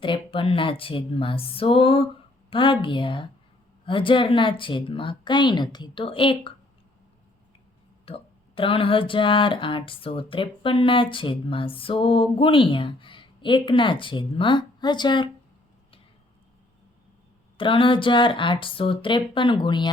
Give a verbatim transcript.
ત્રેપનના છેદમાં સો ભાગ્યા હજારના છેદમાં કાંઈ નથી તો એક. તો ત્રણ હજાર આઠસો ત્રેપનના છેદમાં સો ગુણ્યા એકના છેદમાં હજાર. ત્રણ હજાર આઠસો ત્રેપન ગુણ્યા